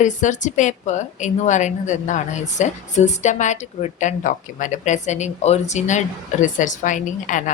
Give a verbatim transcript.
Research paper എന്ന് പറയുന്നത് എന്താണ്? It's A systematic written document presenting original research finding and